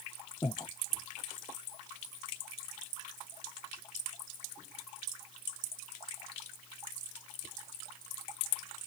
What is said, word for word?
(no speech)